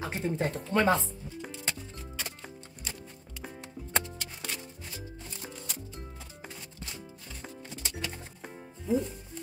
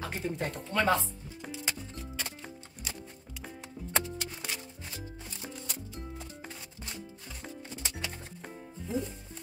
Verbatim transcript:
開けてみたいと思います。